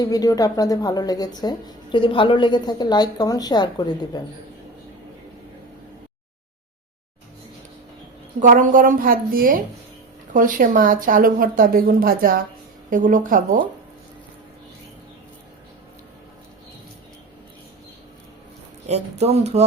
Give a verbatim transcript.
এই ভিডিওটা আপনাদের ভালো লেগেছে, যদি ভালো লেগে থাকে লাইক কমেন্ট শেয়ার করে দিবেন। গরম গরম ভাত দিয়ে খলসে মাছ, আলু ভর্তা, বেগুন ভাজা এগুলো খাবো। একদম ধোয়া